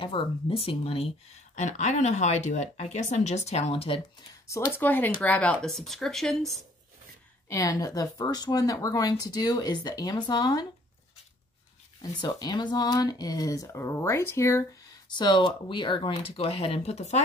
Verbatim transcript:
ever missing money. And I don't know how I do it. I guess I'm just talented. So let's go ahead and grab out the subscriptions. And the first one that we're going to do is the Amazon. And so Amazon is right here. So we are going to go ahead and put the five